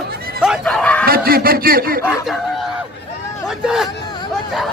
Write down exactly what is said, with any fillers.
बच्ची बच्ची